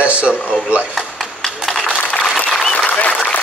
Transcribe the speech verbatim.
lesson of life.